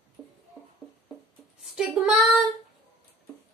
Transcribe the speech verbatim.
Stigma